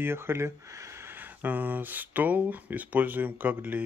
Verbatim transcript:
ехали. Стол используем как для